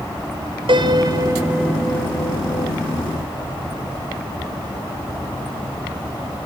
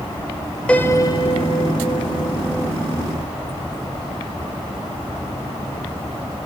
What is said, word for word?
(no speech)